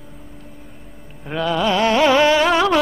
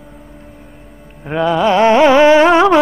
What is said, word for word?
Rama